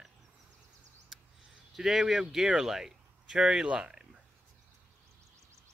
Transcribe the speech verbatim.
Today we have Gatorlyte Cherry Lime.